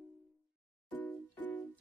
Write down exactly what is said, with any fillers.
(no speech)